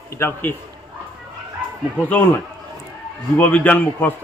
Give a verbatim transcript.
এটা কি মুখস্থও নহয়, জীৱবিজ্ঞান মুখস্থ